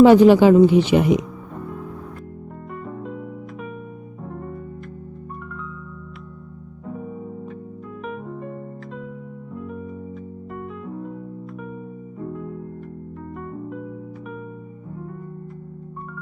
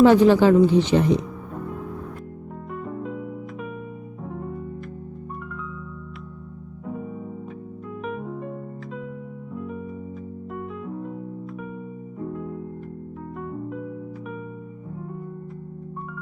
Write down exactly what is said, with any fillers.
बाजूला काढून घ्यायची आहे.